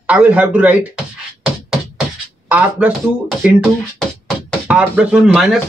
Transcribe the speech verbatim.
I will have to write r plus two into r plus one minus